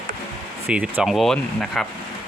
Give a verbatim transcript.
สี่สิบสองโวลต์นะครับ